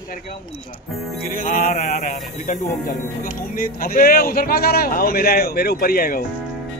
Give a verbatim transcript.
करके हम उनका गिरेगा आ रहा है आ रहा है रिटर्न टू होम चालू होम नहीं अबे उधर कहाँ जा रहा है हाँ मेरे मेरे ऊपर ही आएगा वो